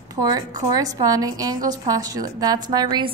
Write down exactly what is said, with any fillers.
corresponding angles postulate. That's my reason.